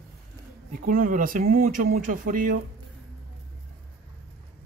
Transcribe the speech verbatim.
Disculpen, pero hace mucho, mucho frío.